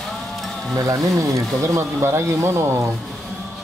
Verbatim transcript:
Η μελανίνη το δέρμα την παράγει μόνο